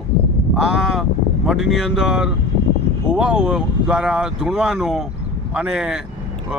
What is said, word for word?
આ મઢની અંદર ભુવાઓ દ્વારા ધૂણવાનો અને